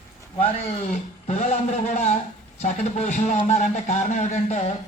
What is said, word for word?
వారి పిల్లలందరూ కూడా చక్కటి పొజిషన్లో ఉన్నారంటే కారణం ఏంటంటే